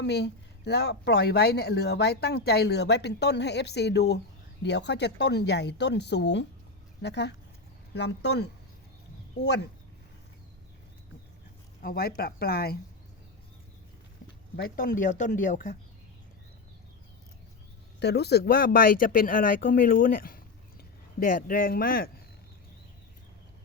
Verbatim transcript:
มีแล้วปล่อยไว้เนี่ยเหลือไว้ตั้งใจเหลือไว้เป็นต้นให้ เอฟ ซี ดูเดี๋ยวเขาจะต้นใหญ่ต้นสูงนะคะลำต้นอ้วนเอาไว้ประปรายไว้ต้นเดียวต้นเดียวค่ะแต่รู้สึกว่าใบจะเป็นอะไรก็ไม่รู้เนี่ยแดดแรงมาก